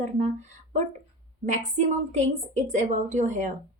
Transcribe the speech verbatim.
करना, but maximum things it's about your hair.